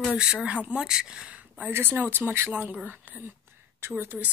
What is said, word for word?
really sure how much, but I just know it's much longer than two or three